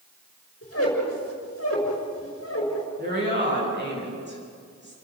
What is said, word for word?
Very odd, ain't it?